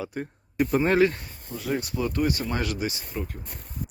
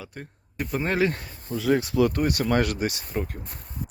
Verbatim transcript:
Ці панелі вже експлуатуються майже десять років.